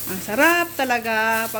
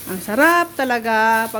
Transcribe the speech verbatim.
Ang sarap talaga pag